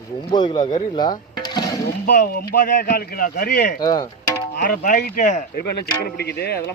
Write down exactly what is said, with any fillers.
ஒன்பது கிலோ கறி இல்ல ஒன்பது ஒன்பதே கால் கிலோ கறி அரை பாக்கெட். இப்போ என்ன சிக்கன் பிடிக்குது அதெல்லாம்